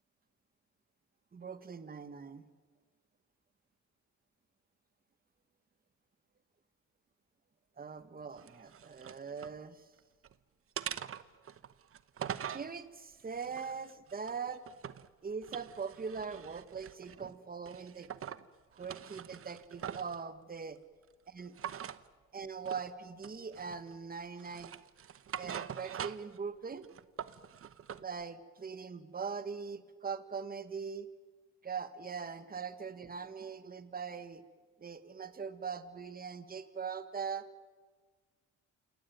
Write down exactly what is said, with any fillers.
Brooklyn Nine Nine. Uh, well, let me have this. Here it says that is a popular workplace sitcom following the quirky detective of the N- NYPD and ninety-nine uh, Precinct in Brooklyn, like pleading body, cop comedy, ca- yeah, and character dynamic led by the immature but brilliant Jake Peralta.